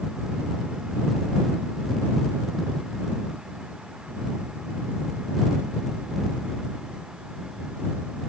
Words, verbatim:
(no speech)